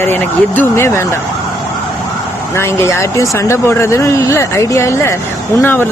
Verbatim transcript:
வேறு எனக்கு எதுவுமே வேண்டாம். நான் இங்கே யார்கிட்டையும் சண்டை போடுறதுன்னு இல்லை, ஐடியா இல்லை. உண்ணாவிரதம்